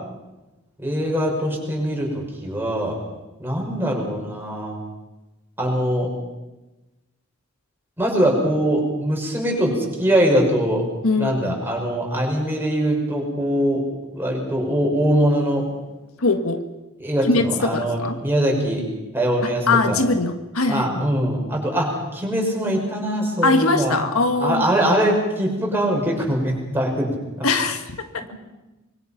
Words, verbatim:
映画として見るときは、なんだろうな。あの、まずはこう、娘と付き合いだと、うなんだ、ん。あの、アニメで言うと、こう、割と大大物のほうほう。映画っ鬼ていう滅の、とかですあの、か？宮崎駿のやつとあ、あ、ジブリの。か、はいはい。あ、うん、あと、あ、鬼滅も行ったな、そあ、う行きました？いえば。あ、あれ、ああ。あれ、切符買うの結構ね、大変だった。